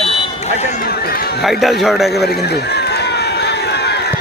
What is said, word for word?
vital shot একেবারে কিন্তু